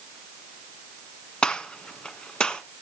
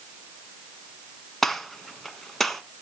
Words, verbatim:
(no speech)